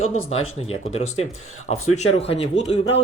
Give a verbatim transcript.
однозначно є куди рости. А в свою чергу Хані Вуд увібрали